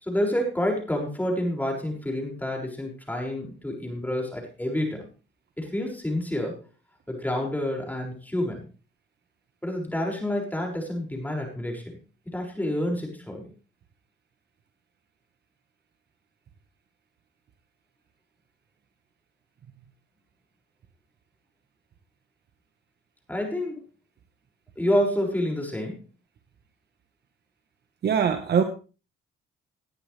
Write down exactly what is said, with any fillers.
So there's a quite comfort in watching film that isn't trying to impress at every turn. It feels sincere, uh, grounded, and human. But a direction like that doesn't demand admiration. It actually earns it slowly. And I think you also feeling the same. Yeah, I